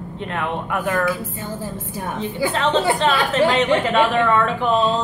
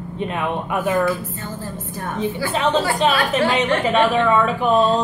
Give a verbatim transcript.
you know, other... You can sell them stuff. You can sell them stuff. They may look at other articles.